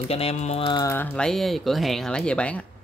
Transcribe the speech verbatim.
cho anh em lấy cửa hàng hay lấy về bán.